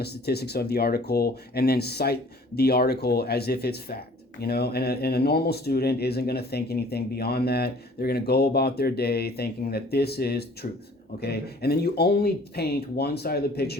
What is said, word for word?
the statistics of the article and then cite the article as if it's fact, you know, and a, and a normal student isn't going to think anything beyond that. They're going to go about their day thinking that this is truth, okay? And then you only paint one side of the picture